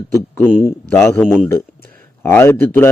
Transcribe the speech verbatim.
தாகமுண்டு. ஆயிரத்தி தொள்ளாயிரத்தி